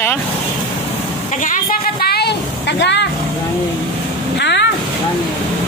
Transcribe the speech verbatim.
Ah? Taga-asa ka tayo? Taga? Ha?